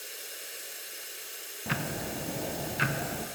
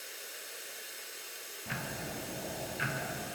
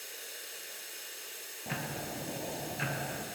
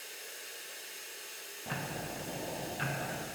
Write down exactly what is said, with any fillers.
(no speech)